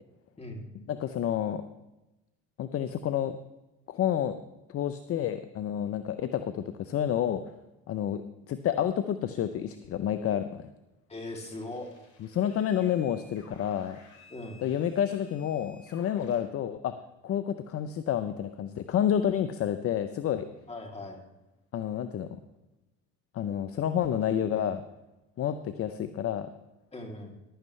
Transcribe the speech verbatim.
うん、なんかその、本当にそこの本を通して、あの、なんか得たこととか、そういうのを、あの、絶対アウトプットしようという意識が毎回あるのね。えー、すごそのためのメモをしてるから、だかい。うらん。読み返した時も、そのメモがあると、あ、こういうこと感じてたわ、みたいな感じで、感情とリンクされて、すごい、はいはあの、なんていうの、あの、その本の内容が戻ってきやすいから、い。うんうん。